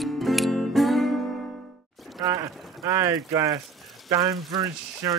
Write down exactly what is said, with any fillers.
Alright guys, time for a short